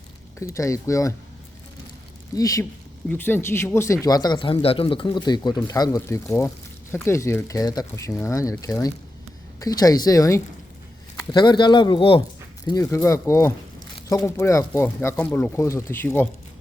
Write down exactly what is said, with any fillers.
크기 차이 있고요. 이십육 센티미터, 이십오 센티미터 왔다 갔다 합니다. 좀 더 큰 것도 있고 좀 작은 것도 있고 섞여 있어요. 이렇게 딱 보시면 이렇게 크기 차이 있어요. 대가리 잘라불고 비닐 긁어갖고 소금 뿌려갖고 약간 불로 구워서 드시고